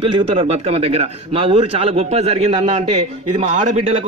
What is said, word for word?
దిగుతున్నారు బతుకమ్మ దగ్గర. మా ఊరు చాలా గొప్ప జరిగింది అన్న అంటే ఇది మా ఆడబిడ్డలకు